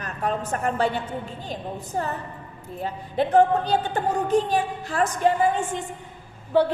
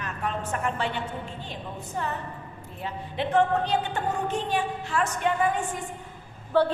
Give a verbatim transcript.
Nah, kalau misalkan banyak ruginya ya nggak usah, ya. Dan kalaupun dia ketemu ruginya harus dianalisis.